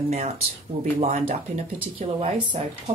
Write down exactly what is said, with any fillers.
amount will be lined up in a particular way. So pop